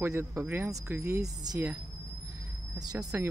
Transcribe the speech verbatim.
ходят по Брянску везде. А сейчас они